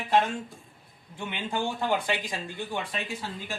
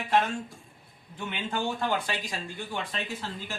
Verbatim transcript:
कारण जो मेन था वो था वर्साई की संधि, क्योंकि वर्साई की संधि का